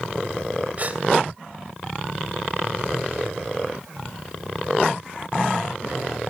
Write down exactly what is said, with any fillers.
(no speech)